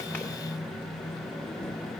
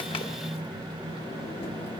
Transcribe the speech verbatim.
(no speech)